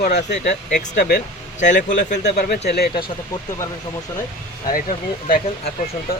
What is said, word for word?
করা আছে, এটা এক্সট্রা বেল, চাইলে খুলে ফেলতে পারবেন, চাইলে এটার সাথে পড়তে পারবেন, সমস্যা নাই। আর এটা দেখেন আকর্ষণটা